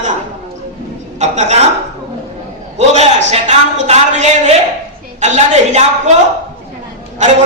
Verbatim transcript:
अपना काम हो गया। शैतान उतारने गए थे, अल्लाह ने हिजाब को, अरे